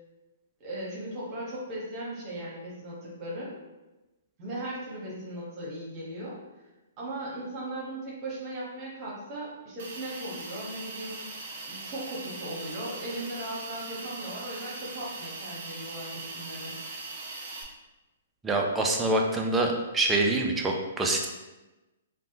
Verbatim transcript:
E, çünkü toprağı çok besleyen bir şey yani besin atıkları. Ve her türlü besinin atığı iyi geliyor. Ama insanlar bunu tek başına yapmaya kalksa işte sinek oluyor, ne bileyim çok kokusu oluyor. Evinde rahat rahat yapamıyorlar. O yüzden çöpe atmayı tercih ediyorlar besinleri. Ya aslına baktığında şey değil mi? Çok basit